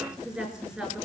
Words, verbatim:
possess yourself of